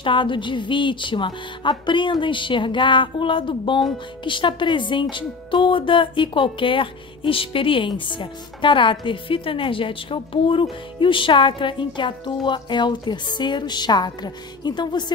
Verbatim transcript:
estado de vítima. Aprenda a enxergar o lado bom que está presente em toda e qualquer experiência. Caráter fitoenergético é o puro e o chakra em que atua é o terceiro chakra. Então você